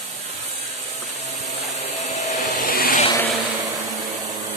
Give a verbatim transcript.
(no speech)